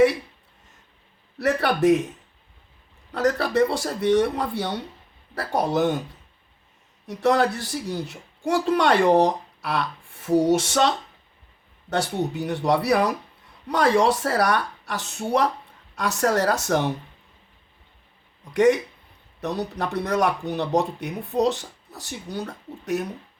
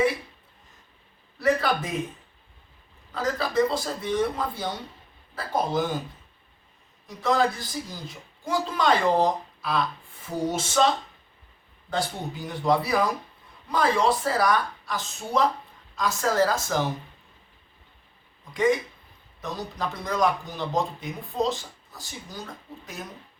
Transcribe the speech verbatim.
Letra B. Na letra B você vê um avião decolando. Então ela diz o seguinte, ó, quanto maior a força das turbinas do avião, maior será a sua aceleração. Ok? Então no, na primeira lacuna bota o termo força, na segunda o termo